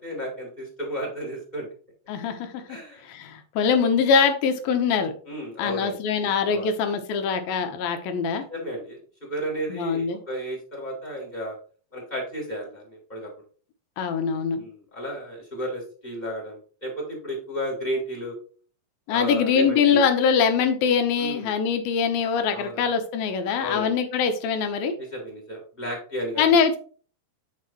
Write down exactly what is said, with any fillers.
ఏ నాకెంత ఇష్టమో అర్థం చేసుకోండి. పోన్లే ముందు జాగ్రత్త తీసుకుంటున్నారు. హ్మ్. అవునండి. అనవసరమైన ఆరోగ్య అవును. సమస్యలు రాక రాకండా. నిజమే అండి. షుగర్ అనేది బావుంది. ఒక ఏజ్ తర్వాత ఇంగా మనం కట్ చేసేయాలి దాన్ని ఎప్పటికప్పుడు. అవునవును. హ్మ్. అలా షుగర్‌లెస్ టీలు తాగడం. లేకపోతే ఇప్పుడు ఎక్కువగా గ్రీన్ టీలు, అది ఆహ్, గ్రీన్ లెమన్ టీ. టీల్లో అందులో లెమన్ టీ అని, హ్మ్. హనీ టీ అని ఏవో అవునండి. రకరకాలొస్తున్నాయి గదా! అవునండి. అవన్నీ కూడా ఇష్టమేనా మరి? నిజమే. నిజం. బ్లాక్ టీ అని కానీ గాని. అవి